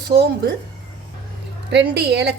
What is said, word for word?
சோம்பு, ரெண்டு ஏலக்காய்.